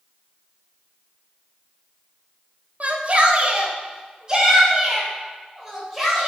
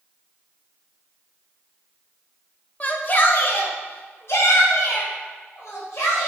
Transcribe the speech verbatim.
We'll kill you! Get out here! We'll kill